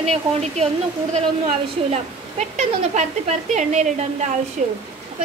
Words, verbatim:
പിന്നെ ക്വാണ്ടിറ്റി ഒന്നും കൂടുതലൊന്നും ആവശ്യമില്ല, പെട്ടെന്നൊന്ന് പരത്തി പരത്തി എണ്ണയിലിടേണ്ട ആവശ്യവും.